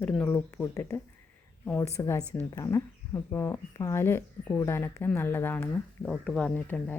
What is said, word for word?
ഒരു നുള്ളു ഉപ്പ് ഇട്ടിട്ട് ഓട്സ് കാച്ചുന്നതാണ്. അപ്പോൾ പാല് കൂടാനൊക്കെ നല്ലതാണെന്ന് ഡോക്ടർ പറഞ്ഞിട്ടുണ്ടായിരുന്നു.